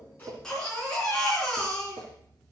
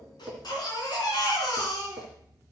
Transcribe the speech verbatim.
(no speech)